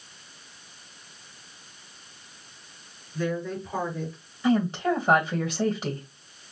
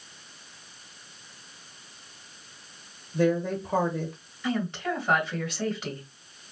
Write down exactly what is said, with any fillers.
There they parted. I am terrified for your safety.